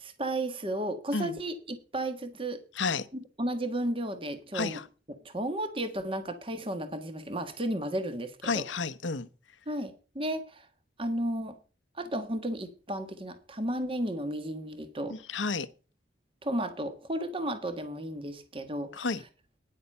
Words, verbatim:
スパイスを小さじうん。いっぱいずつ、はい。同じ分量ではい。調合、調合って言うとなんか大層な感じしますけど、まあ普通に混ぜるんですけはい。ど、はい。うん。はい。で、あの、あとは本当に一般的な玉ねぎのみじん切りと、はい。トマト、ホールトマトでもいいんですけど、はい。